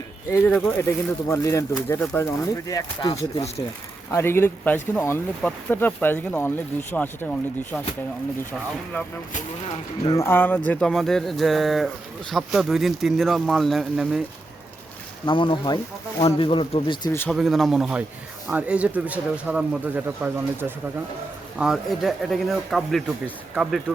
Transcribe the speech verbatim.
এই যে দেখো এটা কিন্তু তোমার লিনেন টুপি, যেটা প্রাইস অনলি তিনশো তিরিশ টাকা। আর এগুলি প্রাইস কিন্তু অনলি প্রত্যেকটা প্রাইস কিন্তু অনলি দুশো আশি টাকা, অনলি দুশো আশি টাকা, অনলি দুশো আশি। আর যেহেতু আমাদের যে সপ্তাহ দুই দিন তিন দিনও মাল নেমে নামানো হয়, ওয়ান পি বলো টুপিস থ্রি সবই কিন্তু নামানো হয়। আর এই যে টুপিসটা দেখো সাধারণ মতো, যেটা প্রাইস অনলি চারশো টাকা। আর এটা এটা কিন্তু কাবলি টুপিস, কাবলি টুপিস